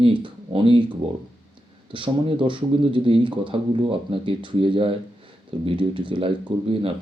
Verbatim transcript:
অনেক অনেক বড়। তো সম্মানীয় দর্শকবৃন্দ, যদি এই কথাগুলো আপনাকে ছুঁয়ে যায় তো ভিডিওটিকে লাইক করবেন।